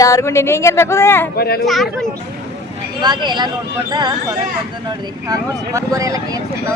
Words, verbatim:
ಜಾರ್ಗುಂಡಿ ನಿಂಗೆ ಏನ್ ಬೇಕು ಇವಾಗ ಎಲ್ಲ ನೋಡ್ಕೊಂಡ ಹೊರಗೆ ಬಂದು ನೋಡ್ರಿ ಆಲ್ಮೋಸ್ಟ್ ಮಕ್ಕಳೆಲ್ಲ ಗೇಮ್ಸ್ ಇರ್ತಾವ